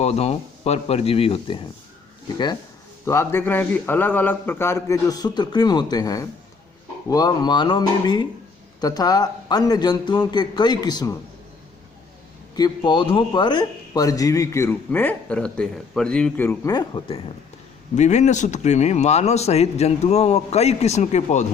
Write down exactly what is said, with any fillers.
पौधों पर परजीवी होते हैं। ठीक है, तो आप देख रहे हैं कि अलग अलग प्रकार के जो सूत्रकृमि होते हैं वह मानव में भी तथा अन्य जंतुओं के कई किस्मों के पौधों पर परजीवी के रूप में रहते हैं, परजीवी के रूप में होते हैं। विभिन्न सूत्रकृमि मानव सहित जंतुओं व कई किस्म के पौधों